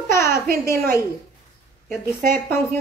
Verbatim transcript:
Tá vendendo aí? Eu disse, é pãozinho